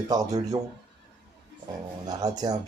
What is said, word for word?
Départ de Lyon, on a raté un